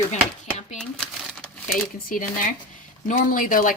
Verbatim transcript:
you're going to be camping. Okay, you can see it in there. Normally they're like